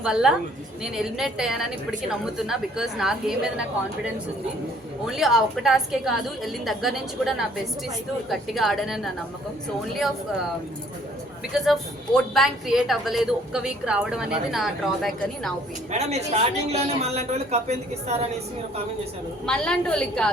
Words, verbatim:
వల్ల నేను ఎలిమినేట్ అయ్యానని ఇప్పటికీ నమ్ముతున్నా. బికాజ్ నా గేమ్ మీద నాకు కాన్ఫిడెన్స్ ఉంది. ఓన్లీ ఆ ఒక్క టాస్కే కాదు, వెళ్ళిన దగ్గర నుంచి కూడా నా బెస్ట్ ఇస్తూ గట్టిగా ఆడానని నా నమ్మకం. So only of because of vote bank create అవ్వలేదు, ఒక్క వీక్ రావడం అనేది నా డ్రాబ్యాక్ అని నా ఒపీనియన్. మళ్ళంటి వాళ్ళకి కాదు,